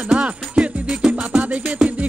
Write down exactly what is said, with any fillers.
Na, que te diga que papai, que te diga